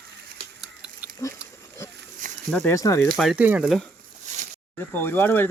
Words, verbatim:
എന്താ ടേസ്റ്റ് അറിയാം. ഇത് പഴുത്ത് കഴിഞ്ഞുണ്ടല്ലോ, ഇതിപ്പോൾ ഒരുപാട് പഴുത്ത്